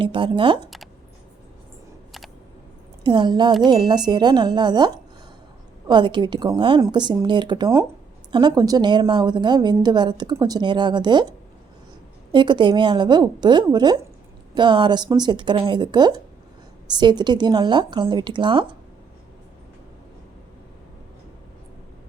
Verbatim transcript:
பண்ணி பாருங்கள். நல்லா அது எல்லாம் சேர நல்லா அதை வதக்கி விட்டுக்கோங்க. நமக்கு சிம்லேயே இருக்கட்டும். ஆனால் கொஞ்சம் நேரமாகுதுங்க, வெந்து வரத்துக்கு கொஞ்சம் நேரம் ஆகுது. இதுக்கு தேவையான அளவு உப்பு ஒரு அரை ஸ்பூன் சேர்த்துக்கிறேங்க. இதுக்கு சேர்த்துட்டு இதையும் நல்லா கலந்து விட்டுக்கலாம்.